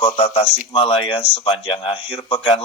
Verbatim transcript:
Kota Tasikmalaya sepanjang akhir pekan